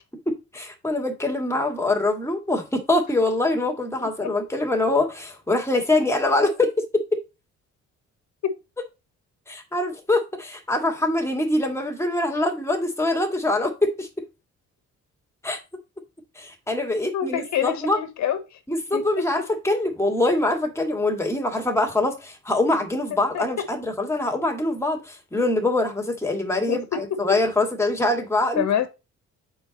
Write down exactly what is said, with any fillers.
وأنا باتكلم معاه وباقرّب له والله، والله الموقف ده حصل، وباتكلم أنا وهو وراح لاساني قلم على وشي. عارفة عارفة محمد هنيدي لمّا في الفيلم راح ل الواد الصغير لطشه على وشه. أنا بقيت من متخيلة الصدمة شكلِك أوي. من الصدمة مش عارفة أتكلم، والله ما عارفة أتكلم، والباقيين عارفة بقى خلاص هاقوم أعجنه في بعض، أنا مش قادرة خلاص أنا هاقوم أعجنه في بعض، لولا إن بابا راح باصص لي قال لي: "مريم عيل صغير خلاص ما تعمليش عقلِك بعقله." تمام.